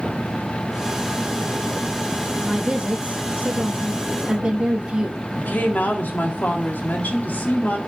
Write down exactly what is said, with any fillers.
I did. They, they don't, I've been very few. Came out, as my father has mentioned, to see my